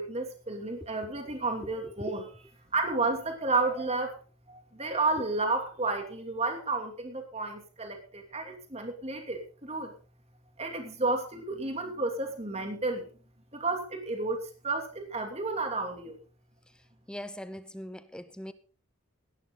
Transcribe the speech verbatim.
witness filming everything on their phone. And once the crowd left, they all laughed quietly while counting the coins collected. And it's manipulative, cruel, and exhausting to even process mentally because it erodes trust in everyone around you. Yes, and it's ma- it's made